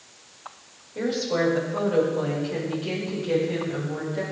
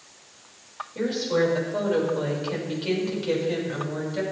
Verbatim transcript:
Here's where the photoplay can begin to give him a more diplomatic